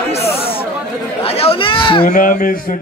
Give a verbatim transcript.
Tsunami.